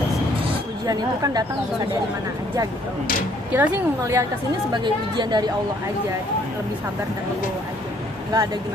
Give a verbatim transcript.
Ujian itu kan datang bisa dari mana aja gitu. Kita sih melihat kesini sebagai ujian dari Allah aja, lebih sabar dan legowo aja. Nggak ada gimana.